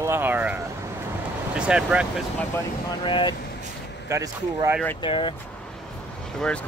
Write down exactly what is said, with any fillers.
Guadalajara. Just had breakfast with my buddy Conrad. Got his cool ride right there. So where's